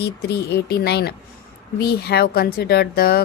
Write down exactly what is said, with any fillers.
three eighty-nine we have considered the